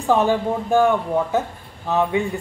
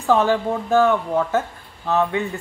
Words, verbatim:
It's all about the water. Uh, we'll